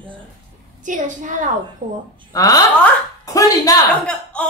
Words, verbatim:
记得是他老婆啊，昆凌啊，刚刚哦。